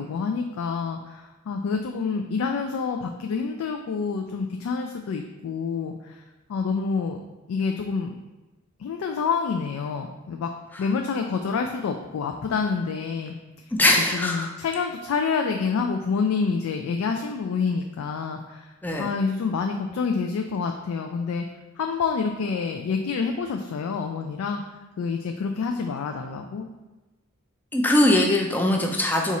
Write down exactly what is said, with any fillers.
고 하니까 아 그게 쪼금 일하면서 받기도 힘들고 좀 귀찮을 수도 있고 아 너무 이게 쪼금 힘든 상황이네요. 막 매몰차게 거절할 수도 없고 아프다는데 그 지금 체면도 차려야 되긴 하고 부모님이 이제 얘기하신 부분이니까 아 네. 이제 좀 많이 걱정이 되실 것 같아요. 근데 한번 이렇게 얘기를 해 보셨어요? 어머니랑? 그 이제 그렇게 하지 말아 달라고? 그 얘기를 너무 이제 자주